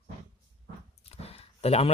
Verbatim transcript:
তাহলে আমরা